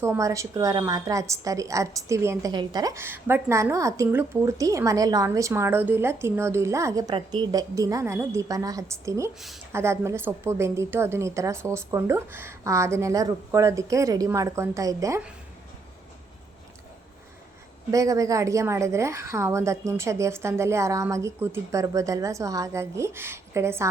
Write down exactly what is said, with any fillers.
ಸೋಮವಾರ ಶುಕ್ರವಾರ ಮಾತ್ರ ಹಚ್ತಾರೆ ಹಚ್ತೀವಿ ಅಂತ ಹೇಳ್ತಾರೆ. ಬಟ್ ನಾನು ಆ ತಿಂಗಳು ಪೂರ್ತಿ ಮನೇಲಿ ನಾನ್ ವೆಜ್ ಮಾಡೋದು ಇಲ್ಲ, ತಿನ್ನೋದು ಇಲ್ಲ. ಹಾಗೆ ಪ್ರತಿ ಡ ದಿನ ನಾನು ದೀಪನ ಹಚ್ತೀನಿ. ಅದಾದಮೇಲೆ ಸೊಪ್ಪು ಬೆಂದಿತ್ತು, ಅದನ್ನ ಈ ಥರ ಸೋಸ್ಕೊಂಡು ಅದನ್ನೆಲ್ಲ ರುಬ್ಕೊಳ್ಳೋದಕ್ಕೆ ರೆಡಿ ಮಾಡ್ಕೊತಾ ಇದ್ದೆ. ಬೇಗ ಬೇಗ ಅಡುಗೆ ಮಾಡಿದ್ರೆ ಒಂದು ಹತ್ತು ನಿಮಿಷ ದೇವಸ್ಥಾನದಲ್ಲಿ ಆರಾಮಾಗಿ ಕೂತಿದ್ದು ಬರ್ಬೋದಲ್ವ. ಸೊ ಹಾಗಾಗಿ ಈ ಕಡೆ ಸಾ